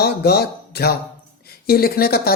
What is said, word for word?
ग झा। ये लिखने का